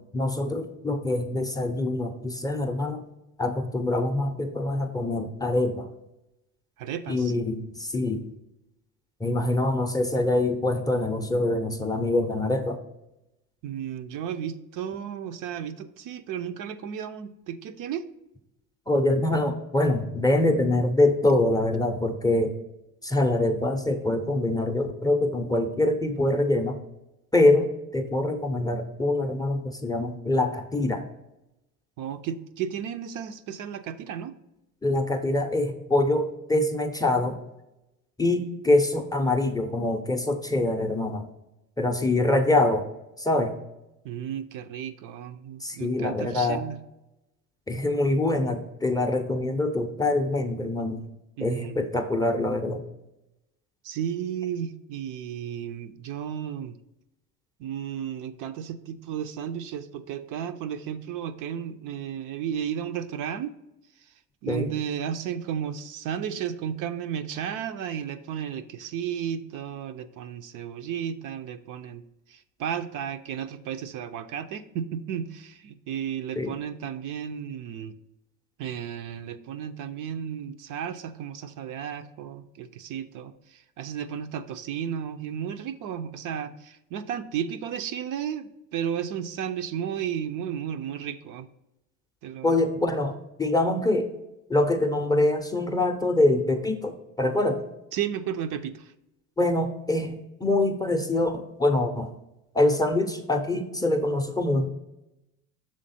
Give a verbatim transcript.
Nosotros lo que es desayuno y cena, hermano, acostumbramos más que todo es a comer arepa. Arepas. Y sí, me imagino, no sé si hay ahí puesto de negocio de venezolano y venden arepa. Mm, yo he visto, o sea, he visto, sí, pero nunca le he comido aún. ¿De qué tiene? Oye, hermano, bueno, deben de tener de todo, la verdad, porque, o sea, la arepa se puede combinar, yo creo que con cualquier tipo de relleno, pero te puedo recomendar uno, hermano, que se llama la catira. ¿O qué, qué tiene en esa especial la catira, no? La catira es pollo desmechado y queso amarillo, como queso cheddar, hermano, pero así rallado, ¿sabes? Mmm, qué rico. Me Sí, la encanta el cheddar. verdad, es muy buena, te la recomiendo totalmente, hermano. Es Ujú. espectacular, la verdad. Sí, y yo mm, me encanta ese tipo de sándwiches porque acá, por ejemplo, acá en- eh, he, vi- he ido a un restaurante ¿Ok? donde hacen como sándwiches con carne mechada y le ponen el quesito, le ponen cebollita, le ponen palta, que en otros países es aguacate, y le Sí. ponen también eh, le ponen también salsas como salsa de ajo, que el quesito. A veces le ponen hasta tocino y es muy rico. O sea, no es tan típico de Chile, pero es un sándwich muy, muy, muy, muy rico. Te lo... Oye, bueno, digamos que lo que te nombré hace un rato del pepito, ¿recuerdas? Sí, me acuerdo de Pepito. Bueno, es muy parecido, bueno, el sándwich aquí se le conoce como un